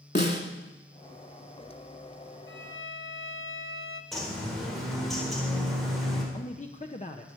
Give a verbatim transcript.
Only be quick about it.